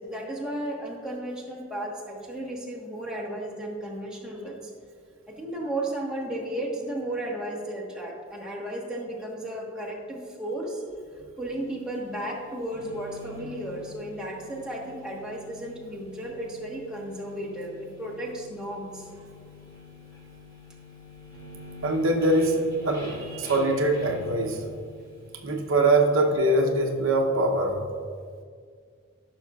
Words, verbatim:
That is why unconventional paths actually receive more advice than conventional ones. I think the more someone deviates, the more advice they attract, and advice then becomes a corrective force, pulling people back towards what's familiar. So, in that sense, I think advice isn't neutral, it's very conservative, it protects norms. And then there is unsolicited advice, which perhaps the clearest display of power.